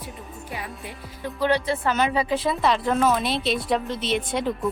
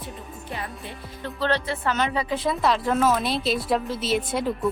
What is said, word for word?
ডুকুকে আনতে। ডুকুর হচ্ছে summer vacation, তার জন্য অনেক এইচ ডাব্লিউ দিয়েছে ডুকু।